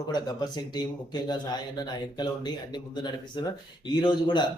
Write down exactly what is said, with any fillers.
కూడా గబ్బర్ సింగ్ టీం ముఖ్యంగా సాయి అన్న నా వెనకాల ఉండి అన్ని ముందు నడిపిస్తున్నారు. ఈ రోజు కూడా